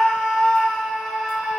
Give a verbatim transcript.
(no speech)